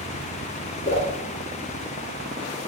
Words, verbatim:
(no speech)